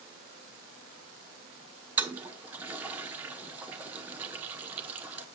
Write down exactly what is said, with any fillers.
(no speech)